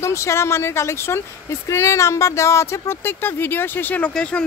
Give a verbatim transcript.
একদম সেরা মানের কালেকশন। স্ক্রিনে নাম্বার দেওয়া আছে, প্রত্যেকটা ভিডিও শেষে লোকেশন